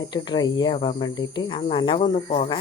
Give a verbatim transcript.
ആയിട്ട് ഡ്രൈ ആവാൻ വേണ്ടിയിട്ട് ആ നനവൊന്ന് പോകാൻ